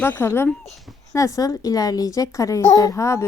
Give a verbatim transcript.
Bakalım nasıl ilerleyecek kara ejderha.